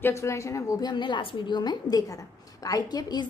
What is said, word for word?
जो एक्सप्लेनेशन है वो भी हमने लास्ट वीडियो में देखा था। आई के एफ इज